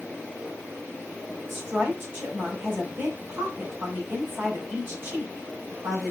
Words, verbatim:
Striped chipmunk has a big pocket on the inside of each cheek, while the